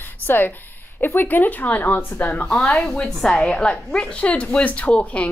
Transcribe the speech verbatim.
So if we're going to try and answer them, I would say, like, Richard was talking